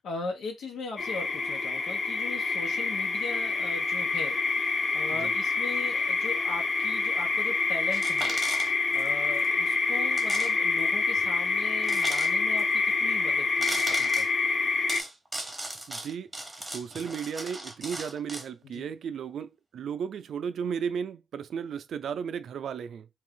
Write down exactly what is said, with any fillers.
अ, एक चीज़ मैं आपसे और पूछना चाहूँगा कि जो सोशल मीडिया अ, जो है अ, जी। इसमें जो आपकी जो आपका जो टैलेंट है अ, उसको मतलब लोगों के सामने लाने में आपकी कितनी मदद की है अभी तक? जी, सोशल मीडिया ने इतनी ज़्यादा मेरी हेल्प की जी, है कि लोगों लोगों की छोड़ो जो मेरे मेन पर्सनल रिश्तेदार और मेरे घरवाले हैं।